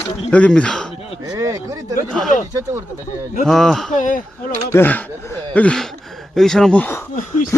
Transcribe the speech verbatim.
여기입니다. 예, 그리 떨어지면 안 되지. 저쪽으로 떨어져야지. 아, 네. 여기, 여기 사람 뭐.